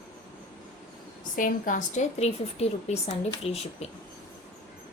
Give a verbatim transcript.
Same కాస్టే three fifty rupees అండి, free shipping.